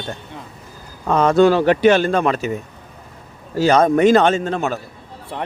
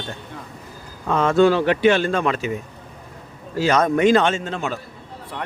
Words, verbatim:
ಅದು ನಾವು ಗಟ್ಟಿ ಹಾಲಿಂದ ಮಾಡ್ತೀವಿ. ಈ ಮೈನ್ ಹಾಲಿಂದನೇ ಮಾಡೋದು.